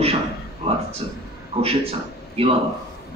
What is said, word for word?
Šach, hladce, košeca, Ilava.